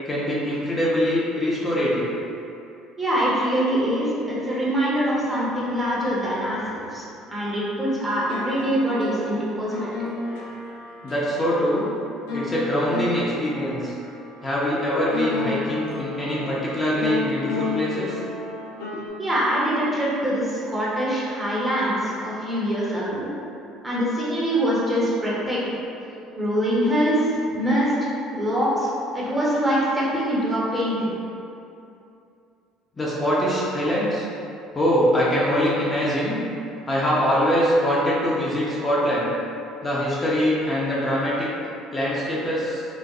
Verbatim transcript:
can be incredibly restorative. Yeah, it really is. It's a reminder of something larger than ourselves, and it puts our everyday worries into perspective. That's so true. It's a grounding experience. Have you ever been hiking in any particularly beautiful places? Yeah, I did a trip to the Scottish Highlands a few years ago, and the scenery was just breathtaking. Rolling hills, mist, logs. It was like stepping into a painting. The Scottish Highlands? Oh, I can only imagine. I have always wanted to visit Scotland. The history and the dramatic landscapes